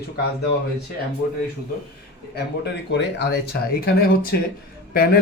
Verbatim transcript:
কিছু কাজ দেওয়া হয়েছে এমব্রয়ডারি সুতো এমব্রয়ডারি করে। আর আচ্ছা এখানে হচ্ছে প্যানেল